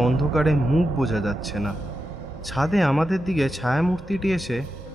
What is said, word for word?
অন্ধকারে মুখ বোঝা যাচ্ছে না। ছাদে আমাদের দিকে ছায়ামূর্তিটি এসে